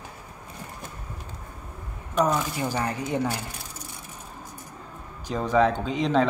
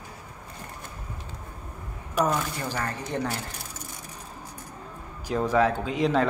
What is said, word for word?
Đo cái chiều dài cái yên này, này. Chiều dài của cái yên này